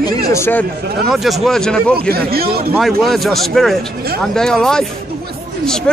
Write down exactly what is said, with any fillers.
Jesus said, they're not just words in a book, you know. My words are spirit and they are life. Spirit.